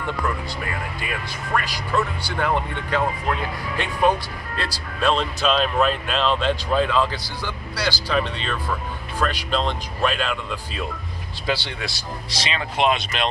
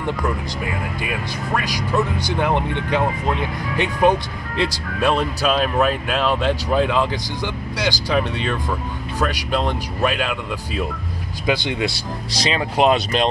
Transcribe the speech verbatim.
The Produce Man at Dan's Fresh Produce in Alameda, California. Hey folks, it's melon time right now. That's right, August is the best time of the year for fresh melons right out of the field, especially this Santa Claus melon.